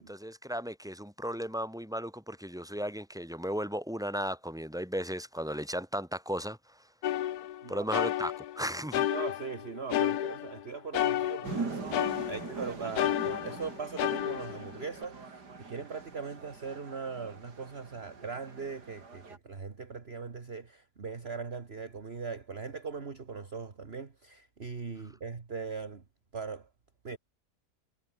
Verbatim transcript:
Entonces créame que es un problema muy maluco porque yo soy alguien que yo me vuelvo una nada comiendo. Hay veces cuando le echan tanta cosa, por lo mejor el taco. No, sí, sí, no, estoy de acuerdo contigo. Eso pasa también con las hamburguesas. Quieren prácticamente hacer una, unas cosas, o sea, grandes, que, que, que la gente prácticamente se ve esa gran cantidad de comida. Y pues la gente come mucho con los ojos también. Y este, para,